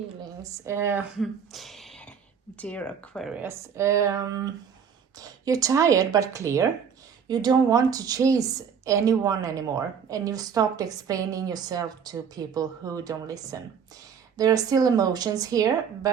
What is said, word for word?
feelings. Um, dear Aquarius, um, you're tired but clear. You don't want to chase anyone anymore, and you've stopped explaining yourself to people who don't listen. There are still emotions here, but